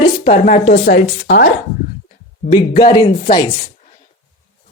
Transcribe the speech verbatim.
spermatocytes are bigger in size.